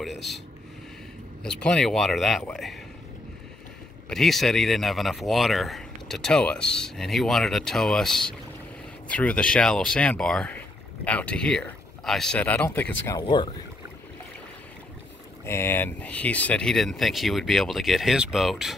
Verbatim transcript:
it is. There's plenty of water that way. But he said he didn't have enough water to tow us, and he wanted to tow us through the shallow sandbar out to here. I said, I don't think it's going to work. And he said he didn't think he would be able to get his boat